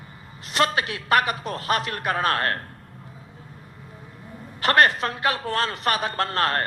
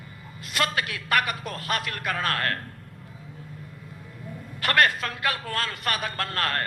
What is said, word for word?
सत्य की ताकत को हासिल करना है। हमें संकल्पवान साधक बनना है।